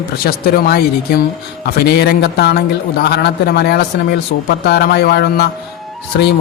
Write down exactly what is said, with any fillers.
പ്രശസ്തരുമായിരിക്കും. അഭിനയ രംഗത്താണെങ്കിൽ ഉദാഹരണത്തിന് മലയാള സിനിമയിൽ സൂപ്പർ താരമായി വാഴുന്ന ശ്രീ